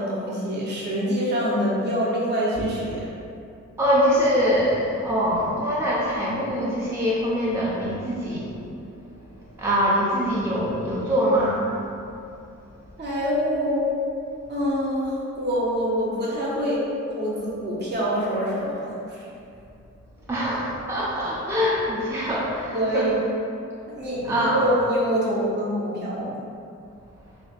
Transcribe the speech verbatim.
东西，实际上的要另外去学。哦，就是哦，那那财务这些方面的你自己啊、你自己有有做吗？财务，嗯，我我我不太会投资股票，说实话，就是股票所以你你有啊、你有投资股票吗？